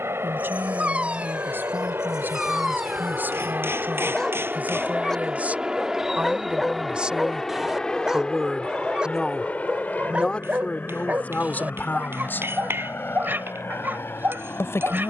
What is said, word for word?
In January, the small project was peace for trouble. As if there is, I'm going to say the word no. Not for no thousand pounds. If the